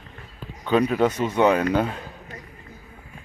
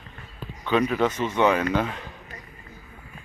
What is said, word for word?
Könnte das so sein, ne?